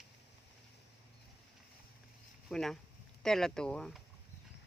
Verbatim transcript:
คุณนะแต่ละตัว